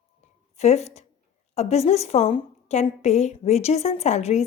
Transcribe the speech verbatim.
Fifth, a business firm can pay wages and salaries